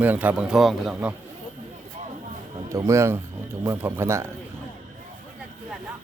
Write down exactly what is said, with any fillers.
เมืองท่าบางทองพี่น้องเนาะเจ้าเมืองเจ้าเมืองพร้อมคณะ